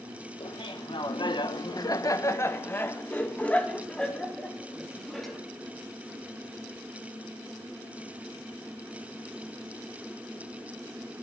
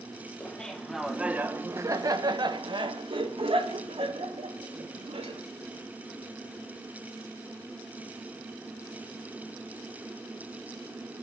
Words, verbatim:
Una botella.